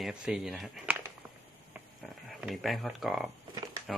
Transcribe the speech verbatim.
เอฟ ซี นะฮะมีแป้งทอดกรอบ